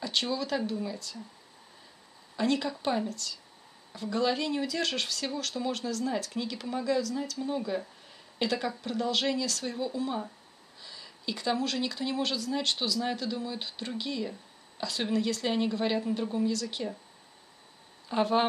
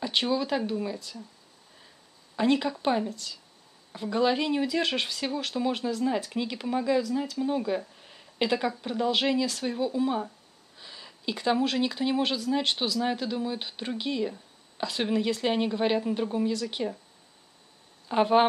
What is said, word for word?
Отчего вы так думаете? Они как память. В голове не удержишь всего, что можно знать. Книги помогают знать многое. Это как продолжение своего ума. И к тому же никто не может знать, что знают и думают другие, особенно если они говорят на другом языке. А вам